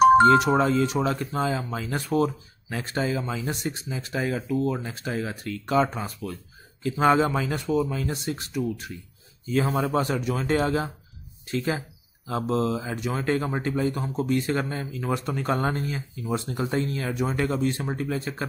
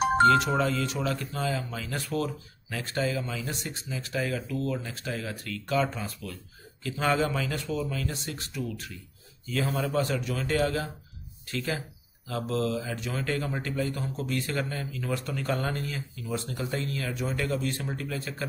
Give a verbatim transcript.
ये छोड़ा ये छोड़ा कितना आया माइनस फोर, नेक्स्ट आएगा माइनस सिक्स, नेक्स्ट आएगा टू और नेक्स्ट आएगा थ्री का ट्रांसपोज कितना आ गया minus four minus six to three, ये हमारे पास एडजॉइंट ए आ गया। ठीक है, अब एडजॉइंट ए का मल्टीप्लाई तो हमको बी से करना है, इनवर्स तो निकालना नहीं है, इनवर्स निकलता ही नहीं है, एडजॉइंट ए का बी से मल्टीप्लाई चेक करना